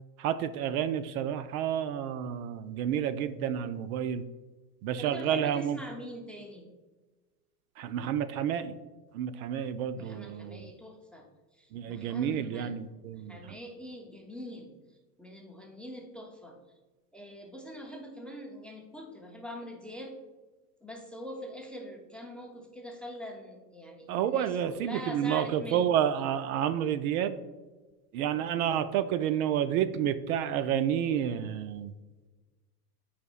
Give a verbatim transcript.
حاطط اغاني بصراحه جميله جدا على الموبايل، طب بتحب بشغلها تسمع ممكن. مين تاني؟ ح- محمد حماقي، محمد حماقي برضو محمد حماقي تحفة. جميل محمد يعني. حماقي جميل، من المغنيين التحفة. آه، بص انا بحب كمان، يعني كنت بحب عمرو دياب، بس هو في الاخر كان موقف كده خلى ن- يعني الناس هو سيبك من كلها زعلت الموقف، هو منه. ع- عمرو دياب، يعني انا اعتقد ان هو الريتم بتاع اغانيه